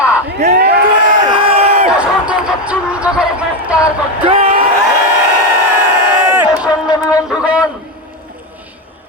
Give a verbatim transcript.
চিহ্নিত করে গ্রেফতার করতে বন্ধুগণ